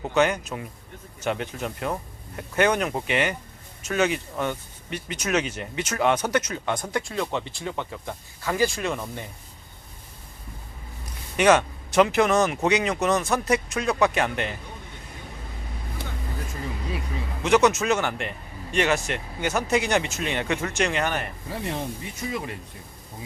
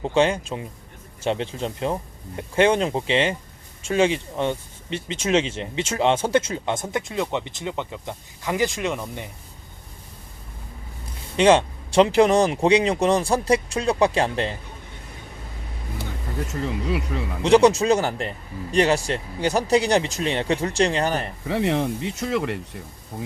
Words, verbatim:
고가의 종류. 자, 매출 전표. 회원용 볼게. 출력이 어, 미, 미출력이지. 미출 아 선택 출력 아 선택 출력과 미출력밖에 없다. 강제 출력은 없네. 그러니까 전표는 고객용 거는 선택 출력밖에 안 돼. 강제 출력은 무조건 출력은 안 돼. 무조건 출력은 안 돼. 음. 이해 가시지? 그러니까 선택이냐 미출력이냐 그 둘 중에 하나야. 그러면 미출력을 해주세요.